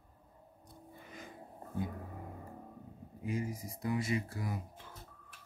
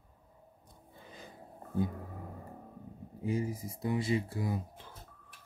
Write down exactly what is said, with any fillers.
Eles estão chegando.